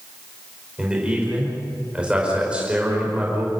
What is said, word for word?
In the evening, as I sat staring at my book,